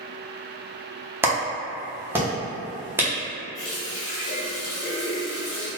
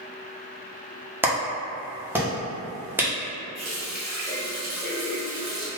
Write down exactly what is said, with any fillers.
(no speech)